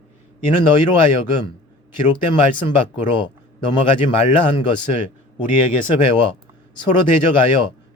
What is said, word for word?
이는 너희로 하여금 기록된 말씀 밖으로 넘어가지 말라 한 것을 우리에게서 배워 서로 대적하여